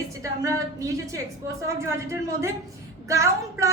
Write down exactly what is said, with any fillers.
যেটা আমরা নিয়ে এসেছি এক্সপো সফট জর্জেটের মধ্যে গাউন প্লাস